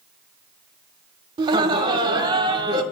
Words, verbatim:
(no speech)